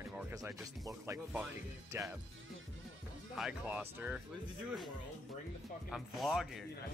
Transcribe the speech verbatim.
anymore because I just look like fucking death. Hi, Closter. What did you do? Bring the fucking I'm vlogging.